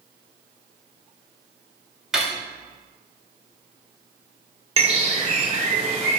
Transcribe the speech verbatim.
(no speech)